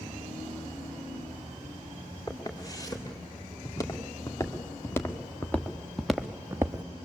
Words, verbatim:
(no speech)